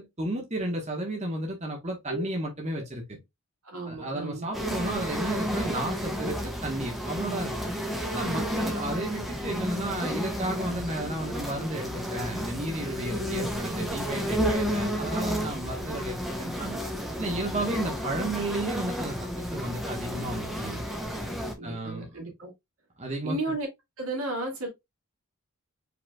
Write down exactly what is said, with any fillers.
தொண்ணூத்தி இரண்டு சதவீதம் வந்துட்டு தனக்குள்ள தண்ணீய மட்டுமே வச்சிருக்கு. அ ஆமா, அத நம்ம ஆமா. சாப்பிடுறோம்னா, அதுல என்ன இருக்குன்னா நார்ச்சத்து இருக்கு, தண்ணீர் அவ்வளோதான் இருக்கு. ஆனா மக்கள் அதை விட்டுட்டு என்னன்னா, இதற்காக வந்து நான் எதனா வந்து மருந்து எடுத்துக்கிறேன். இந்த நீரிழிவு சீரழிவுக்கு டீஹைட்ரேட் ஆயிடுவேன். அதனால நான் மருந்துகள் எடுத்துக்கிறேன். இல்ல இயல்பாவே இந்த பழங்கள்லயே வந்துட்டு சத்து வந்துட்டு அதிகமா வந்துட்டு இருக்கு. ஆ கண்டிப்பாங்க, கண்டிப்பா. அதிகமா இன்னொன்னு என்ன ஆகுதுன்னா, சில